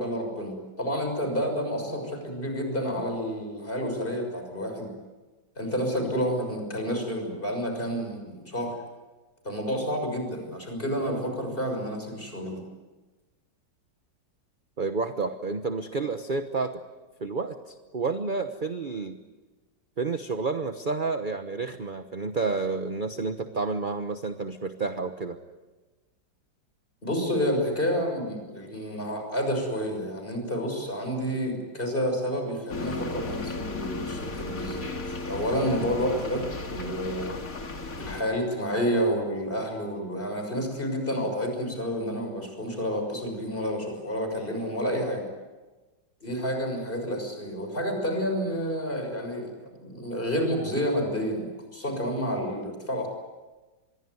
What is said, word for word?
من ربنا. طبعا انت ده ده مأثر بشكل كبير جدا على الحياه الاسريه بتاعت الواحد. انت نفسك بتقول اهو احنا ما اتكلمناش غير بقالنا كام شهر، فالموضوع صعب جدا. عشان كده انا بفكر فعلا ان انا اسيب الشغل ده. طيب، واحدة واحدة. انت المشكلة الأساسية بتاعتك في الوقت ولا في ال... في ان الشغلانة نفسها يعني رخمة، في ان انت الناس اللي انت بتتعامل معاهم مثلا انت مش مرتاح او كده؟ بص، هي الحكايه معقده شويه. يعني انت بص، عندي كذا سبب يخليني افكر ان انا اسيب الشركه دي بالذات. اولا موضوع الوقت ده، والحياه الاجتماعيه والاهل وال- يعني في ناس كتير جدا قطعتني بسبب ان انا ما بشوفهمش ولا بتصل بيهم ولا بشوف ولا بكلمهم ولا اي حاجه. دي حاجة من الحاجات الأساسية. والحاجة التانية إن يعني غير مجزية ماديا، خصوصا كمان مع ارتفاع الأسعار.